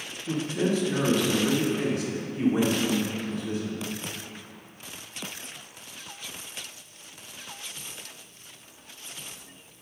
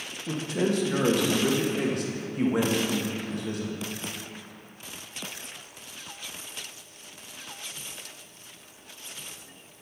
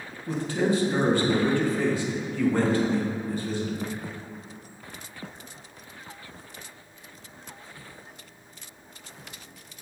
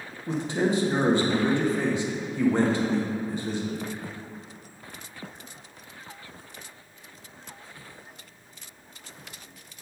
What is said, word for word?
With tense nerves and a rigid face, he went to his visitor.